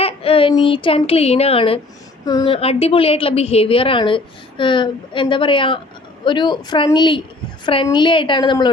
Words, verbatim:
neat and clean ആണ്, അടിപൊളിയായിട്ടുള്ള ബിഹേവിയറാണ്, എന്താ പറയുക, ഒരു ഫ്രണ്ട്ലി ഫ്രണ്ട്ലി ആയിട്ടാണ് നമ്മൾ